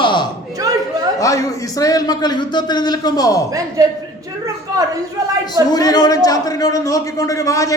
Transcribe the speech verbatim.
Israel മക്കൾ യുദ്ധത്തിന് നിൽക്കുമ്പോ സൂര്യനോടും ചന്ദ്രനോടും നോക്കിക്കൊണ്ടൊരു വാചകം